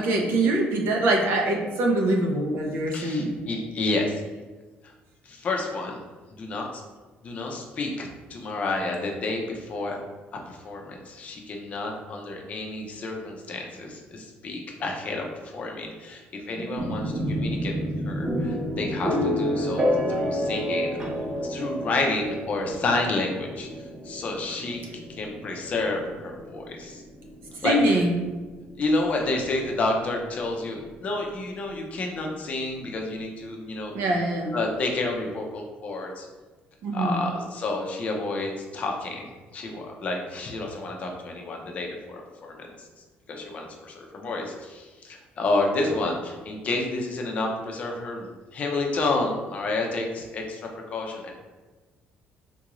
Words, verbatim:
Okay, can you repeat that? Like, I, it's unbelievable what you're saying. Y- yes. First one, do not do not speak to Mariah the day before a performance. She cannot, under any circumstances, speak ahead of performing. If anyone wants to communicate with her, they have to do so through singing, through writing, or sign language, so she c- can preserve her voice. Like, Singing. you know what they say, the doctor tells you, no, you know you cannot sing because you need to, you know Yeah, yeah, yeah. uh, take care of your vocal cords. Uh, Mm-hmm. so she avoids talking. She wa- like she doesn't want to talk to anyone the day before a performance because she wants to preserve her voice. Or this one, in case this isn't enough to preserve her heavenly tone, Mariah takes extra precaution